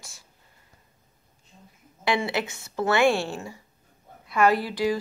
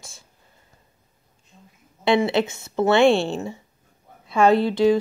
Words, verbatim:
and explain how you do